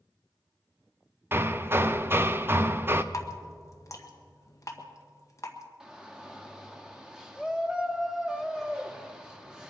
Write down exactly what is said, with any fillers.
(no speech)